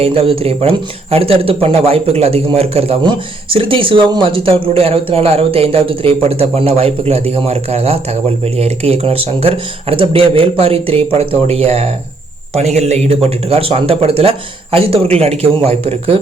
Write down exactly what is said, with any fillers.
ஐந்தாவது திரைப்படம். அடுத்தடுத்து பண்ண வாய்ப்புகள் அதிகமாக இருக்கிறதாவும், சிறுத்தை சிவாவும் அஜித் அவர்களுடைய அறுபத்தி நாலு அறுபத்தி ஐந்தாவது திரைப்படத்தை பண்ண வாய்ப்புகள் அதிகமாக இருக்கிறதா தகவல் வெளியாயிருக்கு. இயக்குனர் சங்கர் அடுத்தபடியாக வேல்பாரி திரைப்படத்தோடைய பணிகளில் ஈடுபட்டு இருக்கார். ஸோ அந்த படத்தில் அஜித் அவர்கள் நடிக்கவும் வாய்ப்பு இருக்குது.